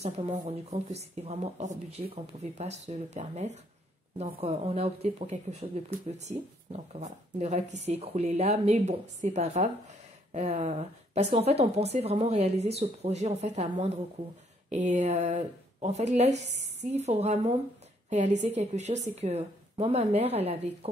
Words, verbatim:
simplement rendu compte que c'était vraiment hors budget, qu'on ne pouvait pas se le permettre. Donc, euh, on a opté pour quelque chose de plus petit. Donc, voilà, le rêve qui s'est écroulé là. Mais bon, c'est pas grave. Euh, parce qu'en fait, on pensait vraiment réaliser ce projet en fait à moindre coût. Et euh, en fait, là, s'il faut vraiment réaliser quelque chose, c'est que moi, ma mère, elle avait